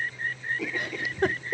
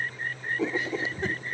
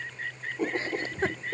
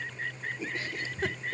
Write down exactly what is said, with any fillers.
(no speech)